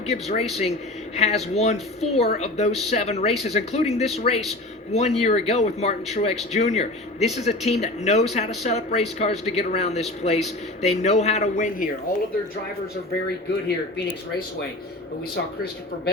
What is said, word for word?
Gibbs Racing has won four of those seven races, including this race one year ago with Martin Truex Junior This is a team that knows how to set up race cars to get around this place. They know how to win here. All of their drivers are very good here at Phoenix Raceway. But we saw Christopher Bell